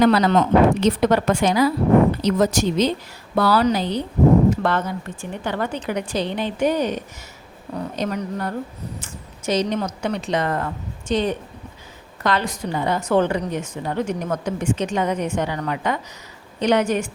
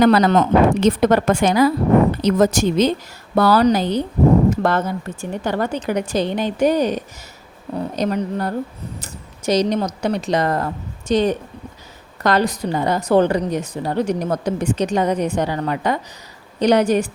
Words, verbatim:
మనము gift purpose అయినా ఇవ్వచ్చు. ఇవి బాగున్నాయి, బాగా అనిపించింది. తర్వాత ఇక్కడ చైన్ అయితే ఏమంటున్నారు, చైన్ని మొత్తం ఇట్లా చే కాలుస్తున్నారా, సోల్డరింగ్ చేస్తున్నారు. దీన్ని మొత్తం బిస్కెట్ లాగా చేశారనమాట. ఇలా చేస్తే